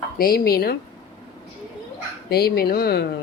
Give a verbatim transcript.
நெய் மீனும் நெய் மீனும்